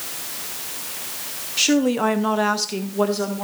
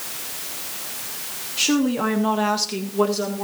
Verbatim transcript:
Surely I am not asking what is unworthy.